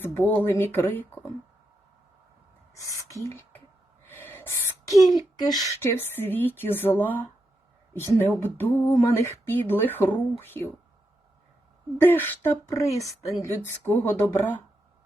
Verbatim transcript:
з болем і криком. Скільки, скільки ще в світі зла й необдуманих підлих рухів, де ж та пристань людського добра?